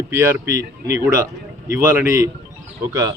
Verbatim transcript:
పీఆర్పీని కూడా ఇవ్వాలని ఒక